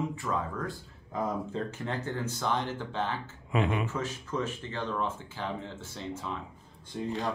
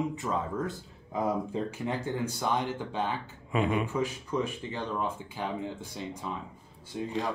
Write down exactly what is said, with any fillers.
drivers. Um, they're connected inside at the back, mm-hmm. and they push push together off the cabinet at the same time. So you have